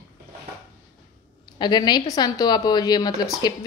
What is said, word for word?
अगर नहीं पसंद तो आप ये मतलब स्किप